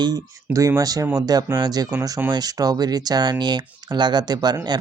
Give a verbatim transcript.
এই দুই মাসের মধ্যে আপনারা যে কোনো সময় স্ট্রবেরি চারা নিয়ে লাগাতে পারেন।